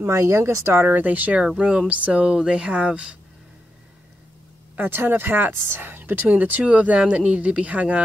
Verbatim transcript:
my youngest daughter, they share a room, so they have a ton of hats between the two of them that needed to be hung up.